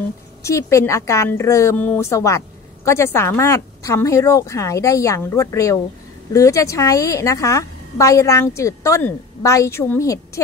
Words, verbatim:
ที่เป็นอาการเริมงูสวัสด์ก็จะสามารถทำให้โรคหายได้อย่างรวดเร็วหรือจะใช้นะคะใบรางจืดต้นใบชุมเห็ด